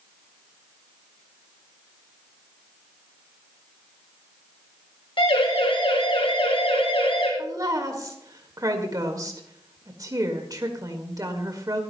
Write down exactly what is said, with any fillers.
"Alas!" cried the ghost, a tear trickling down her frozen cheek.